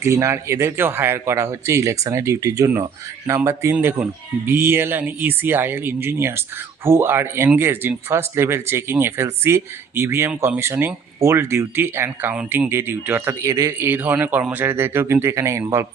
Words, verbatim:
Cleaner এদেরকেও higher করা হচ্ছে ইলেকশনের ডিউটির জন্য। নাম্বার তিন দেখুন, BL and ECIL engineers who R engaged in first level checking এফএলসি EVM commissioning pole duty and counting day duty, অর্থাৎ এদের এই ধরনের কর্মচারীদেরকেও কিন্তু এখানে ইনভলভ